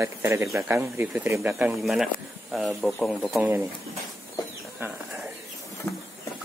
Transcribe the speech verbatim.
Kita lihat dari belakang, review dari belakang gimana uh, bokong-bokongnya nih. Nah,